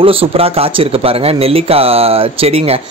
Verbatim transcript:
இவ்வளோ சூப்பராக காய்ச்சிருக்கு பாருங்கள் நெல்லிக்காய் செடிங்க.